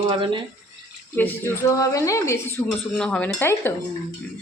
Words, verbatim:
হবে না, বেশি জুসও হবে না, বেশি শুকনো শুকনো হবে না, তাই তো?